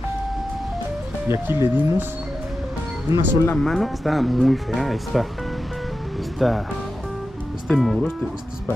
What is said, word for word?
Y aquí le dimos una sola mano. Está muy fea esta, esta, este muro, este, este